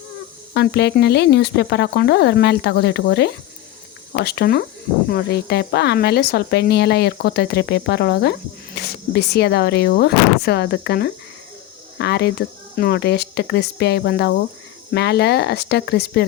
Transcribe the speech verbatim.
ಒಂದು ಪ್ಲೇಟ್ನಲ್ಲಿ news paper ಹಾಕ್ಕೊಂಡು ಅದ್ರ ಮೇಲೆ ತೆಗೆದಿಟ್ಕೋರಿ ಅಷ್ಟೂ ನೋಡಿರಿ ಈ ಟೈಪ. ಆಮೇಲೆ ಸ್ವಲ್ಪ ಎಣ್ಣೆ ಎಲ್ಲ ಇರ್ಕೋತೈತೆ ರೀ ಪೇಪರ್ ಒಳಗೆ, ಬಿಸಿ ಅದಾವೆ ರೀ ಇವು. ಸೊ ಅದಕ್ಕನ ಆರಿದ್ದು ನೋಡಿರಿ ಎಷ್ಟು ಕ್ರಿಸ್ಪಿಯಾಗಿ ಬಂದಾವು. ಮ್ಯಾಲೆ ಅಷ್ಟೇ ಕ್ರಿಸ್ಪಿ